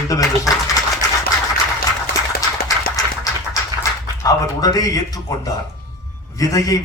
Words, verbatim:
அவர் உடனே ஏற்றுக்கொண்டார். விதையை